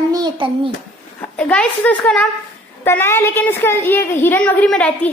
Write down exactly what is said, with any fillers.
तन्नी है तन्नी। गाइस तो इसका नाम तना है, लेकिन इसका ये हिरन मगरी में रहती है।